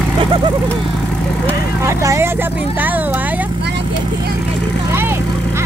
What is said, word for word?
Hasta ella se ha pintado, vaya. Para que digan que